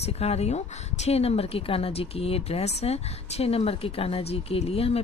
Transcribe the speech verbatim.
सिखा रही हूँ। छह नंबर के कान्हा जी की ये ड्रेस है। छह नंबर के कान्हा जी के लिए हमें